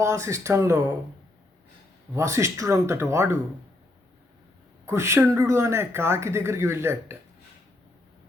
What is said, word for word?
వాసిష్టంలో వశిష్ఠుడంతటి వాడు కుష్యండు అనే కాకి దగ్గరికి వెళ్ళాట.